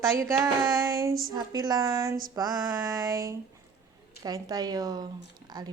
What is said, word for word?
Tayo guys. Happy lunch. Bye. Kain tayo.